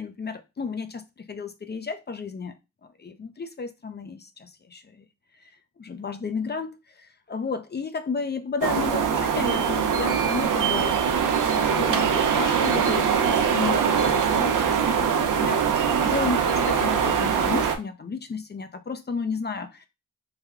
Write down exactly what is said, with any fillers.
Например, ну, мне часто приходилось переезжать по жизни э, и внутри своей страны, и сейчас я еще и уже дважды иммигрант. Вот, и как бы я попадаю в новое окружение, я дело не в том, что я там, потому что у меня там личности нет, а просто, ну, не знаю,